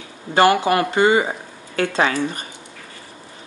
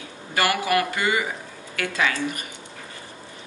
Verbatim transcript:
Donc, on peut éteindre.